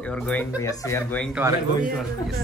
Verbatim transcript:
You are going. Yes, we are going to Araku. Yes.